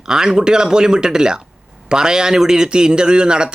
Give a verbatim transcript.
ആൺകുട്ടികളെ പോലും വിട്ടിട്ടില്ല. പറയാൻ ഇവിടെ ഇരുത്തി ഇൻ്റർവ്യൂ നടത്താൻ